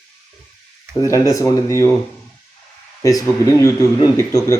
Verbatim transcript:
അത് രണ്ട് ദിവസം കൊണ്ട് എന്ത് ചെയ്യും? ഫേസ്ബുക്കിലും യൂട്യൂബിലും ടിക്ടോക്കിലും